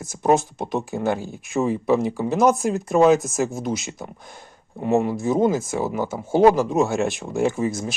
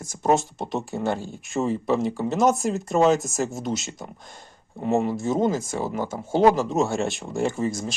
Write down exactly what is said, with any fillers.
Це просто потоки енергії. Якщо і певні комбінації відкриваються, це як в душі. Там, умовно, дві руни, це одна там холодна, друга гаряча вода. Як ви їх змішаєте?